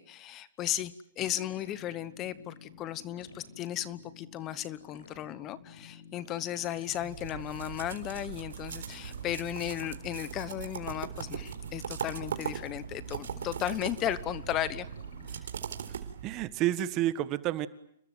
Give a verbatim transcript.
Pues sí, es muy diferente porque con los niños, pues, tienes un poquito más el control, ¿no? Entonces, ahí saben que la mamá manda y entonces pero en el en el caso de mi mamá, pues no, es totalmente diferente, to totalmente al contrario. Sí, sí, sí, completamente.